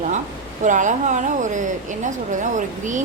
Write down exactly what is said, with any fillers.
ஒரு அழகான ஒரு என்ன சொல்கிறதுனா ஒரு க்ரீன்